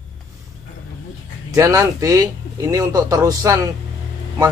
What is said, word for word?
Dan nanti ini untuk terusan